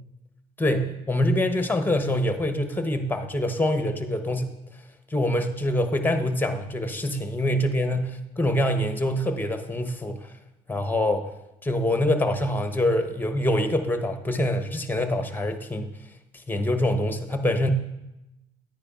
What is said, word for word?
对，我们这边这个上课的时候也会就特地把这个双语的这个东西，就我们这个会单独讲这个事情，因为这边各种各样的研究特别的丰富。然后这个我那个导师好像就是有有一个不是导，不是现在的，之前那个导师还是挺挺研究这种东西的，他本身